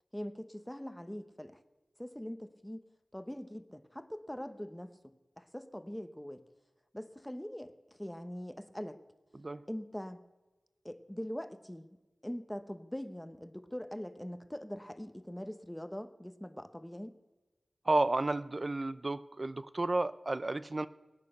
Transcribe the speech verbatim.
هي ما كانتش سهلة عليك، فالإحساس اللي أنت فيه طبيعي جدًا، حتى التردد نفسه إحساس طبيعي جواك. بس خلّيني خ يعني أسألك، اتفضلي. أنت أ دلوقتي أنت طبيًا الدكتور قال لك إنك تقدر حقيقي تمارس رياضة، جسمك بقى طبيعي؟ آه، أنا الد الدك الدكتورة قال قالت لي إن أنا